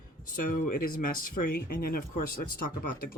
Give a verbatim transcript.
so it is mess free. And then of course, let's talk about the